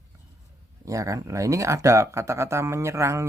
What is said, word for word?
Ya kan? Nah, ini ada kata-kata menyerang